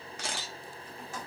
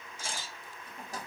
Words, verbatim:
(no speech)